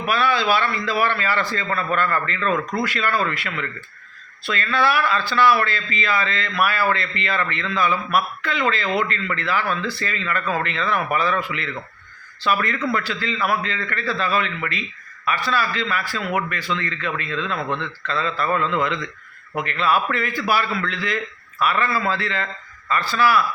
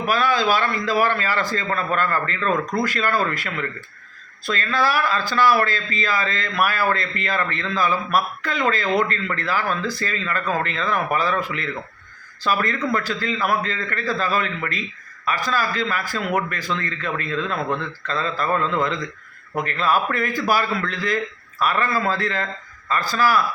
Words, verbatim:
பதினாலாவது வாரம் இந்த வாரம் யாரை சேவ் பண்ண போகிறாங்க அப்படின்ற ஒரு குரூஷியலான ஒரு விஷயம் இருக்குது. ஸோ என்னதான் அர்ச்சனாவுடைய பிஆர் மாயாவுடைய பிஆர் அப்படி இருந்தாலும் மக்களுடைய ஓட்டின்படி தான் வந்து சேவிங் நடக்கும் அப்படிங்கிறத நம்ம பல தடவை சொல்லியிருக்கோம். ஸோ அப்படி இருக்கும் பட்சத்தில் நமக்கு கிடைத்த தகவலின்படி அர்ச்சனாவுக்கு மேக்ஸிமம் ஓட் பேஸ் வந்து இருக்குது அப்படிங்கிறது நமக்கு வந்து தகவல் வந்து வருது. ஓகேங்களா? அப்படி வைத்து பார்க்கும் பொழுது அரங்கம் அதிர அர்ச்சனா